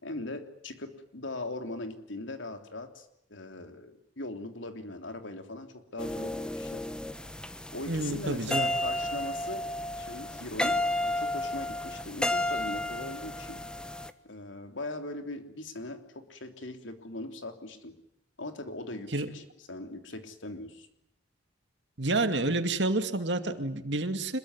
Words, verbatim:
hem de çıkıp dağa, ormana gittiğinde rahat rahat e, yolunu bulabilmen. Arabayla falan çok daha zor. O ikisinin hmm, karşılaması şey, çok hoşuma gitmişti. Uzun tabii motor olduğu için. E, bayağı böyle bir, bir sene çok şey keyifle kullanıp satmıştım. Ama tabii o da yüksek. Sen yüksek istemiyorsun. Yani öyle bir şey alırsam zaten birincisi